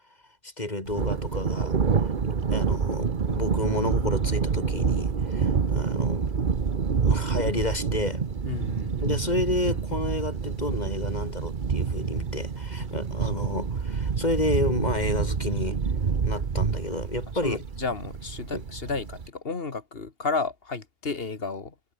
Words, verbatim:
してる動画とかが、あの僕物心ついた時にあの流行りだして、うん、でそれでこの映画ってどんな映画なんだろうっていう風に見て、あのそれでまあ映画好きになったんだけど、やっぱりじゃあもう主題、主題歌っていうか音楽から入って映画を